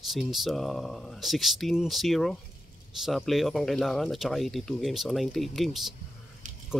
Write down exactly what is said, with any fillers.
Since uh, sixteen zero sa playoff ang kailangan at saka eighty-two games, so ninety-eight games.